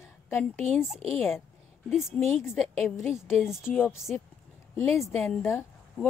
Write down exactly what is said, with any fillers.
contains air. This makes the average density of ship less than the